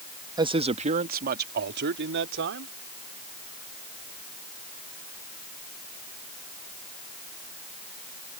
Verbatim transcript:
Has his appearance much altered in that time?